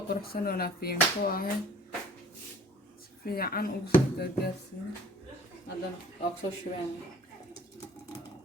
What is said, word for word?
quruxsan oo naafiyanko ah fiican oo soo gaarsiin haddana waa soo shubaan